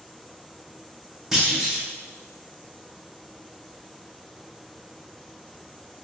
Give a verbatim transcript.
(no speech)